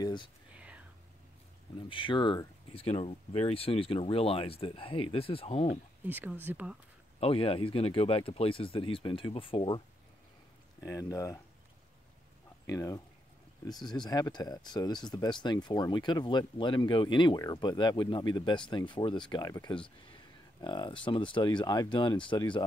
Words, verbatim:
is, and I'm sure he's going to, very soon he's going to realize that, hey, this is home. He's going to zip off. Oh yeah, he's going to go back to places that he's been to before, and uh, you know, this is his habitat, so this is the best thing for him. We could have let, let him go anywhere, but that would not be the best thing for this guy, because uh, some of the studies I've done and studies